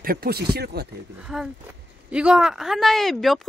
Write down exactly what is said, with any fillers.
백 포씩 실을 것 같아요. 그냥. 한 이거 하나에 몇 포?